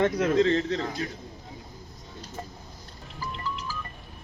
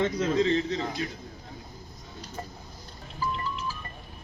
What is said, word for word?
Herkese